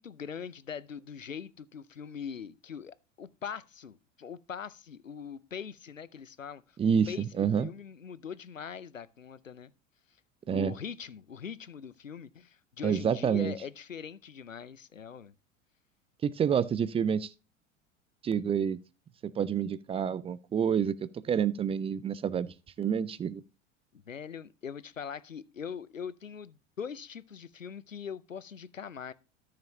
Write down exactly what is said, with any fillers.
grande da, do, do jeito que o filme, que o, o passo, o passe, o pace, né, que eles falam, Isso, o pace uh-huh. do filme mudou demais da conta, né? É. O ritmo, o ritmo do filme de hoje Exatamente. em dia é, é diferente demais. É, ó. O que, que você gosta de filme antigo aí? Você pode me indicar alguma coisa? Que eu tô querendo também ir nessa vibe de filme antigo. Velho, eu vou te falar que eu, eu tenho dois tipos de filme que eu posso indicar mais.